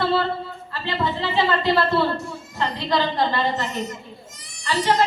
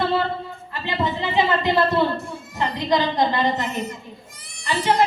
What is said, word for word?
समोर आपल्या भजनाच्या माध्यमातून सादरीकरण करणारच आहेत. आमच्या